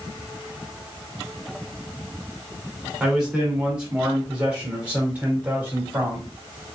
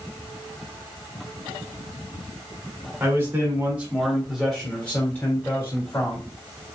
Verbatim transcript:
I was then once more in possession of some ten thousand francs.